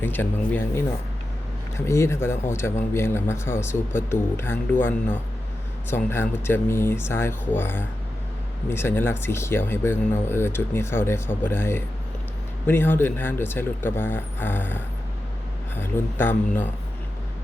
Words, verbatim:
เวียงจันทน์บางเวียงนี่เนาะทำอีกก็ต้องออกจากบางเวียงแล้วมาเข้าสู่ประตูทางด่วนเนาะสองทางมันจะมีซ้ายขวามีสัญลักษณ์สีเขียวให้เบิ่งเนาะเออจุดนี้เข้าได้เข้าบ่ได้มื้อนี้เฮาเดินทางโดยใช้รถกระบะอ่าอ่ารุ่นต่ำเนาะ